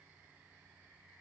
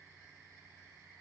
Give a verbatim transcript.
(no speech)